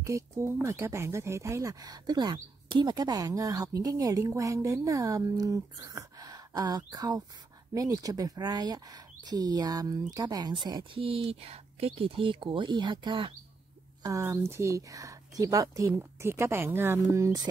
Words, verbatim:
cái cuốn mà các bạn có thể thấy là, tức là khi mà các bạn học những cái nghề liên quan đến um, uh, Kauf Manager Befrei á, thì um, các bạn sẽ thi cái kỳ thi của i hát ca, um, thì thì thì thì các bạn um, sẽ